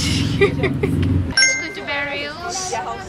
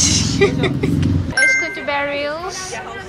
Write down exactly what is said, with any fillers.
It's good berries.